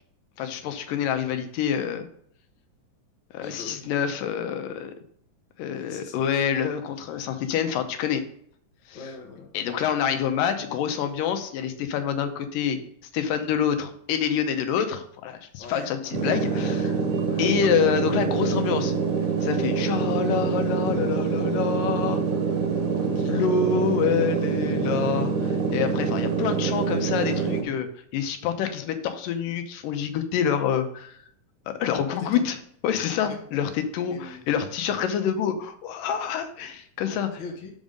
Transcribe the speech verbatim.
Enfin, je pense que tu connais la rivalité euh, euh, six neuf euh, euh, O L contre Saint-Etienne. Enfin, tu connais. Ouais, ouais, ouais. Et donc là, on arrive au match, grosse ambiance. Il y a les Stéphanois d'un côté, Stéphane de l'autre et les Lyonnais de l'autre. Voilà, je vais faire une petite blague. Et euh, donc là, grosse ambiance. Ça fait cha la la la la la la. L'O L est là. Et après, il y a plein de chants comme ça, des trucs. Euh, les supporters qui se mettent torse nu, qui font gigoter leur euh, euh, leur gougoute. Ouais, c'est ça, leur téton et leur t-shirt comme ça debout. Comme ça. Okay, okay.